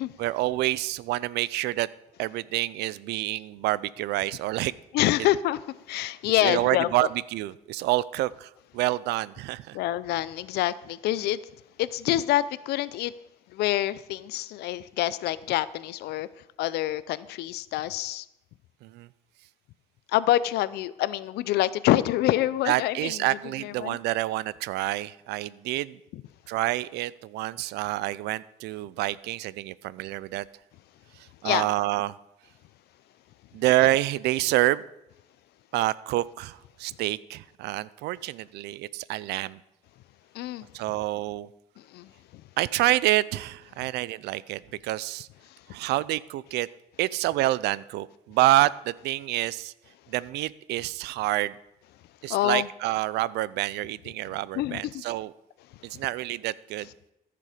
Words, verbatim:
We're always want to make sure that everything is being barbecue rice or like it, it's Yes, already well cooked. barbecue. It's all cooked. Well done. Well done, exactly. Because it's it's just that we couldn't eat rare things, I guess, like Japanese or other countries does. Mhm. How about you? Have you? I mean, would you like to try the rare one? That I is mean, the actually dinner the one one. that I want to try. I did try it once. Uh, I went to Vikings. I think you're familiar with that. Yeah. Uh, they they serve uh, cooked steak. Uh, unfortunately, it's a lamb. Mm. So Mm-mm. I tried it and I didn't like it because how they cook it, it's a well done cook. But the thing is, the meat is hard. It's like Oh. a rubber band. You're eating a rubber band. So it's not really that good.